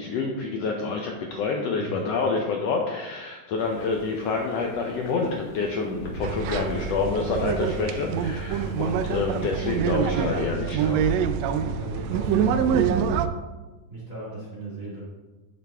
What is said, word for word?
nicht irgendwie gesagt: „Oh, ich habe geträumt“ oder „Ich war da“ oder „Ich war dort“, sondern, äh, die fragen halt nach ihrem Hund, der schon vor fünf Jahren gestorben ist an Altersschwäche. Und, ähm, deswegen glaube ich da eher nicht dran. Nicht daran, dass wir eine Seele